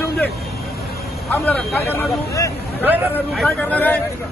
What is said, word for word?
काय करणार काय करणार आहे